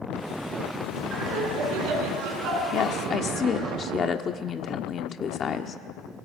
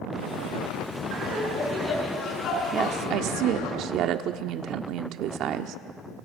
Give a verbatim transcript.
Yes, I see it, she added, looking intently into his eyes.